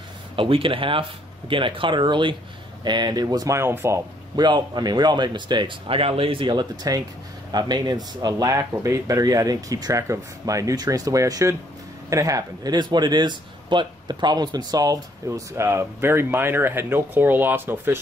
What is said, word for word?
a week and a half. Again, I cut it early, and it was my own fault. We all, I mean, we all make mistakes. I got lazy. I let the tank uh, maintenance uh, lack, or better yet, I didn't keep track of my nutrients the way I should, and it happened. It is what it is, but the problem's been solved. It was uh, very minor. I had no coral loss, no fish